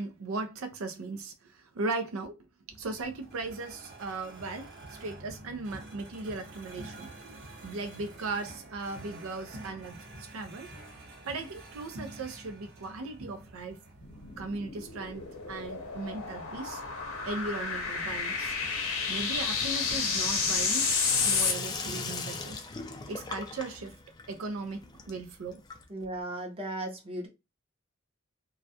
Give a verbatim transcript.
what success means right now. Society prizes uh, wealth, status, and ma- material accumulation, like big cars, uh, big house, and luxurious travel. But I think true success should be quality of life, community strength, and mental peace, environmental balance. Maybe happiness is not buying more or less living better. It's culture shift, economic will flow. Yeah, that's beautiful.